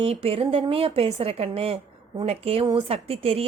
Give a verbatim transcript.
நீ பெருந்தன்மையா பேசுற கண்ணு, உனக்கே உன் சக்தி தெரிய